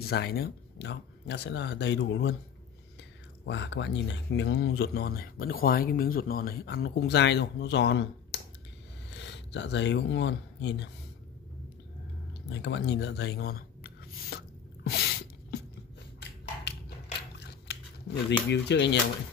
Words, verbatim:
dài nữa. Đó, nó sẽ là đầy đủ luôn. Wow, các bạn nhìn này, miếng ruột non này, vẫn khoái cái miếng ruột non này, ăn nó không dai đâu, nó giòn, dạ dày cũng ngon. Nhìn này, này các bạn nhìn dạ dày ngon. Review trước anh em vậy.